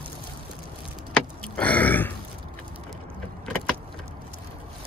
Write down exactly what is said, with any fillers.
(no speech)